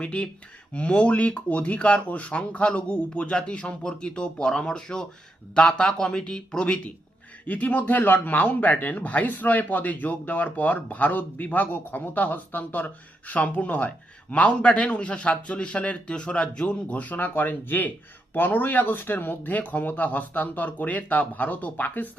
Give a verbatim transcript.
Committee মৌলিক অধিকার ও সংখ্যালঘু উপজাতি সম্পর্কিত পরামর্শ দাতা কমিটি প্রভৃতি। ইতিমধ্যে লর্ড মাউন্টব্যাটেন ভাইসরয় পদে যোগ দেওয়ার পর ভারত বিভাগ ও ক্ষমতা হস্তান্তর সম্পূর্ণ হয়। মাউন্টব্যাটেন উনিশশো সাতচল্লিশ সালের তেসরা জুন ঘোষণা করেন যে পনেরোই আগস্টের মধ্যে ক্ষমতা হস্তান্তর করে তা ভারত ও পাকিস্তান